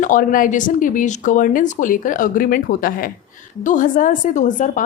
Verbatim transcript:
Organisation के बीच governance को लेकर अग्रीमेंट होता है। दो हज़ार से दो हज़ार पाँच